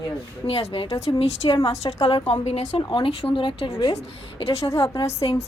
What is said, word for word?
নিয়ে আসবেন। এটা হচ্ছে মিষ্টি আর মাস্টার্ড কালার কম্বিনেশন, অনেক সুন্দর একটা ড্রেস। এটার সাথে আপনারা সেম